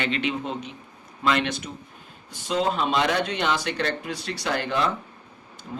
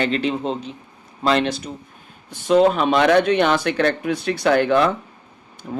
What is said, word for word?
Negative होगी minus two. सो हमारा जो यहाँ से कैरेक्टरिस्टिक्स आएगा